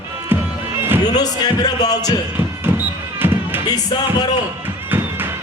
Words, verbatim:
Yunus Emre Balcı, İhsan Baron,